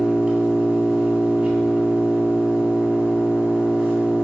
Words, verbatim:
(no speech)